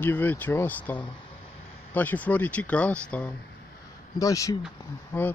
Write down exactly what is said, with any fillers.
Ghiveciul ăsta. Da, și floricica asta. Da, și